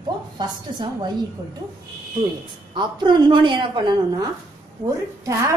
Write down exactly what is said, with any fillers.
இப்போ first sum y equal to two x. அப்புறம் இன்னொன்று என்ன பண்ணணும்னா ஒரு டேப்